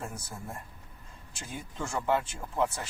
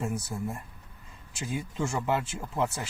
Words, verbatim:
benzyny. Czyli dużo bardziej opłaca się